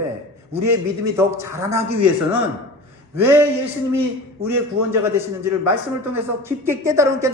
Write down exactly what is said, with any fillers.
우리의 믿음이 더욱 자라나기 위해서는 왜 예수님이 우리의 구원자가 되시는지를 말씀을 통해서 깊게 깨달은 깨달은